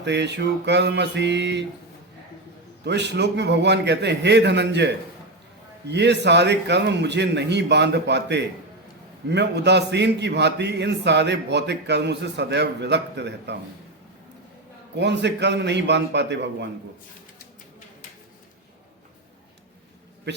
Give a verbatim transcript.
तेषु कर्मसि। तो इस श्लोक में भगवान कहते हैं, हे धनंजय, ये सारे कर्म मुझे नहीं बांध पाते। मैं उदासीन की भांति इन सारे भौतिक कर्मों से सदैव विरक्त रहता हूं। कौन से कर्म नहीं बांध पाते भगवान को?